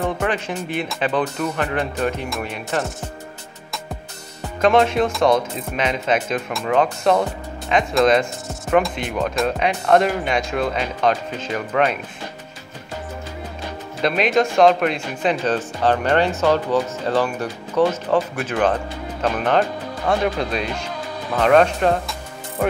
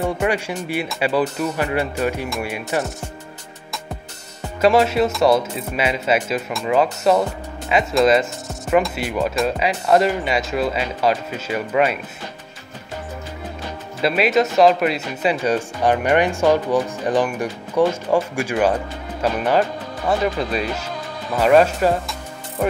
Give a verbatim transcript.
production being about two hundred thirty million tons. Commercial salt is manufactured from rock salt as well as from seawater and other natural and artificial brines. The major salt producing centers are marine salt works along the coast of Gujarat, Tamil Nadu, Andhra Pradesh, Maharashtra,